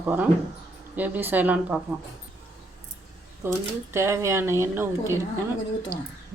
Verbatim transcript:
போகிறோம் எப்படி செய்யலான்னு பார்ப்போம். இப்போ வந்து தேவையான எண்ணெய் ஊற்றிருக்கேன்.